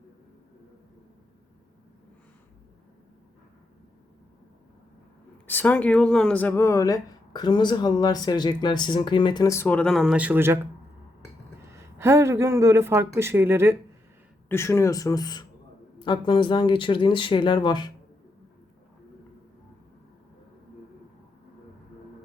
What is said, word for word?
Sanki yollarınıza böyle kırmızı halılar serecekler. Sizin kıymetiniz sonradan anlaşılacak. Her gün böyle farklı şeyleri düşünüyorsunuz. Aklınızdan geçirdiğiniz şeyler var.